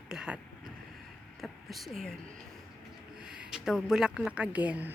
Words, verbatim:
lahat. Tapos ayun, ito bulaklak again.